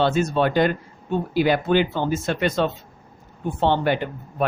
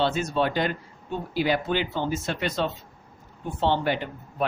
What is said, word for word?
causes water to evaporate from the surface of to form water.